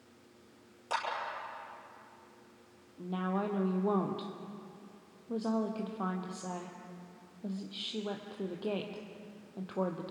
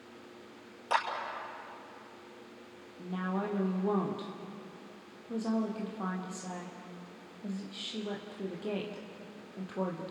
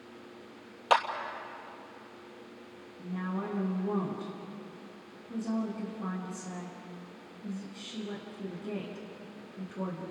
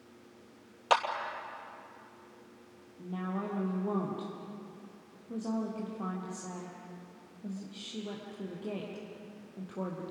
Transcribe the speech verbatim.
Now I know you won't, was all he could find to say, as she went through the gate and toward the